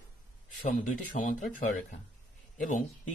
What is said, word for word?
দুইটি সমান্তরাল সরলরেখা এবং